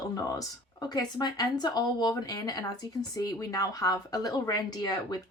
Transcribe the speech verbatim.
little nose. Okay, so my ends are all woven in, and as you can see, we now have a little reindeer with